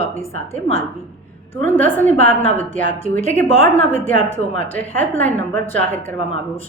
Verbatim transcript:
આપની સાથે માલવી ધોરણ દસ અને બારના વિદ્યાર્થીઓ એટલે કે બોર્ડના વિદ્યાર્થીઓ માટે હેલ્પલાઇન નંબર જાહેર કરવામાં આવ્યો છે।